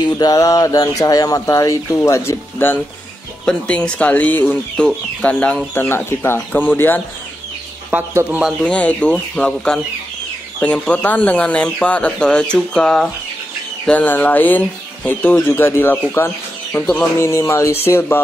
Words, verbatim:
Udara dan cahaya matahari itu wajib dan penting sekali untuk kandang ternak kita. Kemudian faktor pembantunya yaitu melakukan penyemprotan dengan nempat atau air cuka dan lain-lain. Itu juga dilakukan untuk meminimalisir bau